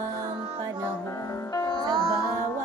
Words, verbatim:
ang panahon sa bawat